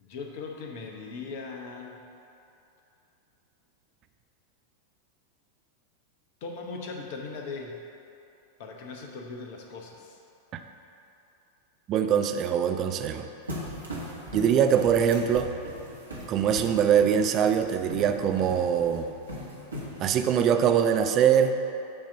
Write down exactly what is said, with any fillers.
Yo creo que me diría, toma mucha vitamina D para que no se te olviden las cosas. Buen consejo, buen consejo. Yo diría que, por ejemplo, como es un bebé bien sabio, te diría como, así como yo acabo de nacer,